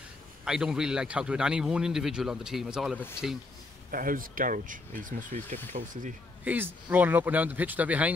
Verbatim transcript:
I don't really like to talk about any one individual on the team. It's all about the team. Uh, how's Garage? He must be getting close, is he? He's running up and down the pitch there behind.